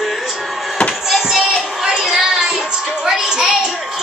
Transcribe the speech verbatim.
fifty-eight, forty-nine, forty-eight.